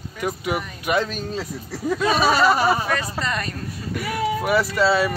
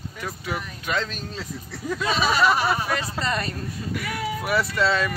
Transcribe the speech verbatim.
Tuk tuk driving lesson. First time. First time.